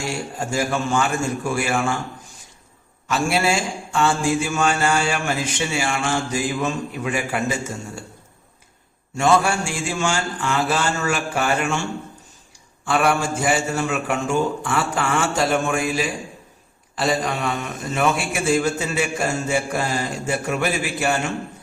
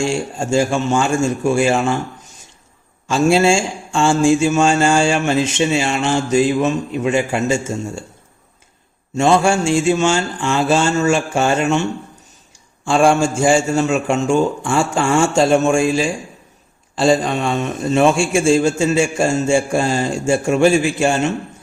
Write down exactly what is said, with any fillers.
അദ്ദേഹം മാറി നിൽക്കുകയാണ്. അങ്ങനെ ആ നീതിമാനായ മനുഷ്യനെയാണ് ദൈവം ഇവിടെ കണ്ടെത്തുന്നത്. നോഹ നീതിമാൻ ആകാനുള്ള കാരണം ആറാം അധ്യായത്തിൽ നമ്മൾ കണ്ടു. ആ ആ തലമുറയിലെ അല്ല നോഹയ്ക്ക് ദൈവത്തിൻ്റെ കൃപ ലഭിക്കാനും